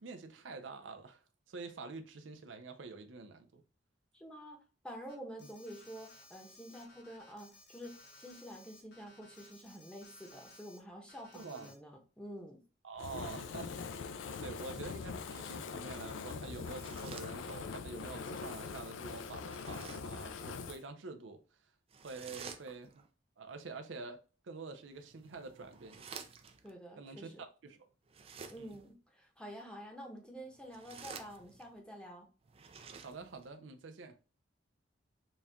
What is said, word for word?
面积太大了，所以法律执行起来应该会有一定的难度。是吗？反而我们总理说，呃，新加坡跟啊、呃，就是新西兰跟新加坡其实是很类似的，所以我们还要效仿他们呢。嗯。哦，对，我觉得应该方面来说，它有没有足够的人手，它有没有自上而下的这种法法规章制度，会会，呃，而且而且更多的是一个心态的转变。对的，更能真正去手。嗯，好呀好呀，那我们今天先聊到这儿吧，我们下回再聊。好的好的，嗯，再见。